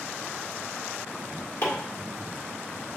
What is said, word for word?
(no speech)